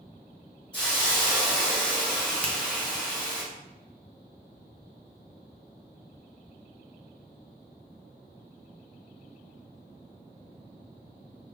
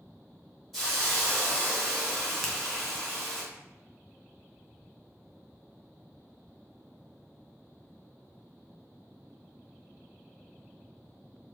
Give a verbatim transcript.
(no speech)